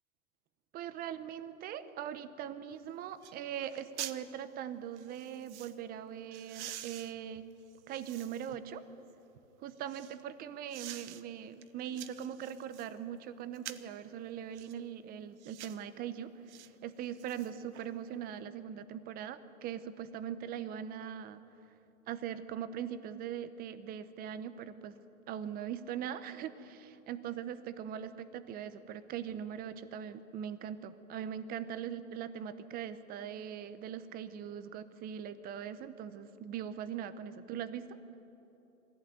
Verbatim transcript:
Pues realmente ahorita mismo eh, estuve tratando de volver a ver eh, Kaiju número ocho, justamente porque me, me, me, me hizo como que recordar mucho cuando empecé a ver Solo Leveling el, el, el tema de Kaiju. Estoy esperando súper emocionada la segunda temporada, que supuestamente la iban a hacer como a principios de, de, de este año, pero pues aún no he visto nada. Entonces estoy como a la expectativa de eso, pero Kaiju número ocho también me encantó. A mí me encanta la, la temática esta de, de los Kaijus, Godzilla y todo eso, entonces vivo fascinada con eso. ¿Tú lo has visto?